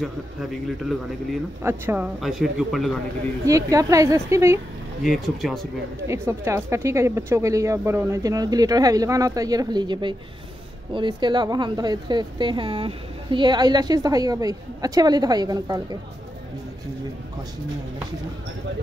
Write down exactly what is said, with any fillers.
Heavy glitter लगाने के लिए ना। अच्छा, आई शेड के ऊपर लगाने के लिए। ये क्या प्राइस है इसकी भाई? ये एक सौ पचास रुपये में। एक सौ पचास का, ठीक है। ये बच्चों के लिए या बड़ों ने जिन्होंने ग्लिटर हैवी लगाना होता है ये रख लीजिए भाई। और इसके अलावा हम देखते हैं, ये आई लैशेज़ दिखाइएगा भाई, अच्छे वाली दिखाइएगा निकाल के।